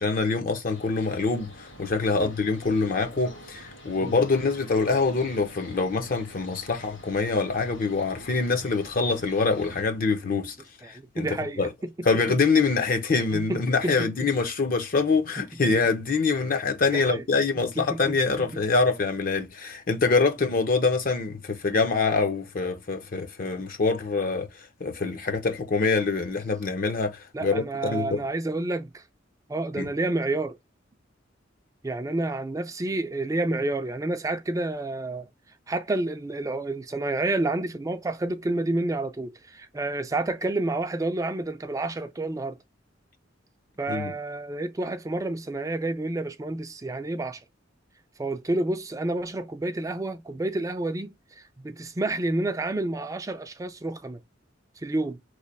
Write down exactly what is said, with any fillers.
انا اليوم اصلا كله مقلوب، وشكلي هقضي اليوم كله معاكم. وبرضه الناس بتوع القهوه دول لو في لو مثلا في مصلحه حكوميه ولا حاجه، بيبقوا عارفين الناس اللي بتخلص الورق والحاجات دي بفلوس. دي انت حقيقة. فاهم؟ فبيخدمني من ناحيتين، من من ناحيه بيديني مشروب اشربه يديني، من ناحيه دي تانية لو في حقيقة. اي مصلحه تانية يعرف يعرف يعملها لي. انت جربت الموضوع ده مثلا في في جامعه، او في في في في مشوار، آه، في الحاجات الحكوميه اللي اللي احنا بنعملها؟ لا، جربت تعمل انا انا ده؟ عايز اقول لك، اه ده انا ليا معيار. يعني انا عن نفسي ليا معيار. يعني انا ساعات كده، حتى ال- ال- الع- الصنايعيه اللي عندي في الموقع خدوا الكلمه دي مني على طول. آه، ساعات اتكلم مع واحد اقول له يا عم ده انت بالعشره بتوع النهارده. فلقيت واحد في مره من الصناعيه جاي بيقول لي يا باشمهندس يعني ايه ب عشرة؟ فقلت له بص، انا بشرب كوبايه القهوه، كوبايه القهوه دي بتسمح لي ان انا اتعامل مع عشر اشخاص رخمه في اليوم.